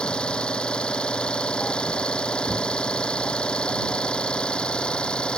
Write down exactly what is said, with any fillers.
(no speech)